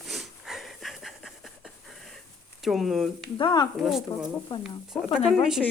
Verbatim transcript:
темную. Да, копа, копана. Копана, так,